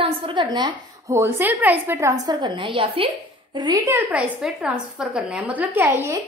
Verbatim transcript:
Transfer करना है, wholesale price पे ट्रांसफर करना है या फिर रिटेल प्राइस पे ट्रांसफर करना है। मतलब क्या है, ये